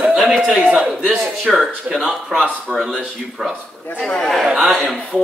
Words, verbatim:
Let me tell you something. This church cannot prosper unless you prosper. That's right. I am for